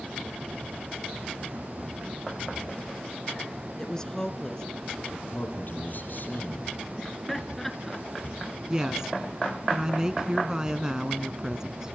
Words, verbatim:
It was hopeless. Welcome to Mississippi. Yes, but I make hereby a vow in your presence